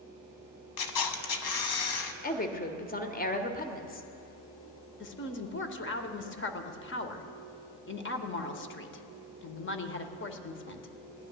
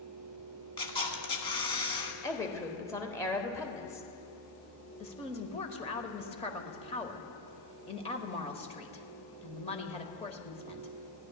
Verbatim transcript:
Every proof puts on an air of repugnance. The spoons and forks were out of Missus Carbuncle's power, in Albemarle Street, and the money had of course been spent.